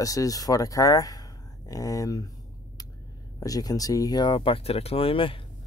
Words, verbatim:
This is for the car. Um, as you can see here, back to the Climate.